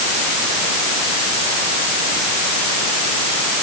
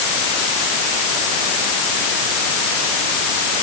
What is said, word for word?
(no speech)